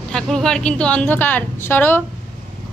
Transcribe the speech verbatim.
ঠাকুর ঘর কিন্তু অন্ধকার, সরো।